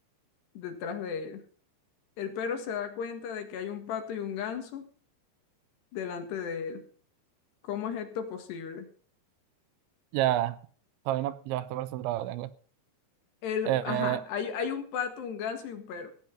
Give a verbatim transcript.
detrás de ellos. El perro se da cuenta de que hay un pato y un ganso delante de él. ¿Cómo es esto posible? Ya, todavía no, ya estoy por esa otra lengua. El, Eh, ajá, hay, hay un pato, un ganso y un perro.